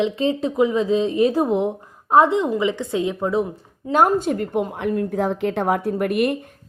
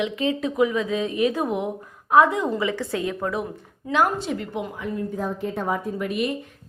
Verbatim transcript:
கேட்டுக்கொள்வது எதுவோ அது உங்களுக்கு செய்யப்படும். நாம் ஜெபிப்போம். அன்பின் பிதாவே, கேட்ட வார்த்தையின்படியே